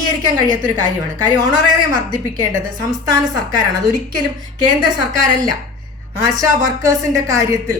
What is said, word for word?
അംഗീകരിക്കാൻ കഴിയാത്തൊരു കാര്യമാണ്. കാര്യം ഓണറേറിയം വർദ്ധിപ്പിക്കേണ്ടത് സംസ്ഥാന സർക്കാരാണ്, അതൊരിക്കലും കേന്ദ്ര സർക്കാരല്ല. ആശാ വർക്കേഴ്സിന്റെ കാര്യത്തിൽ